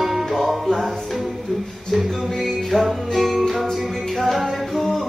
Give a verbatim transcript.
บอกลาสิ่งทุกฉันก็มีคำหนึ่งคำที่ไม่เคยพูด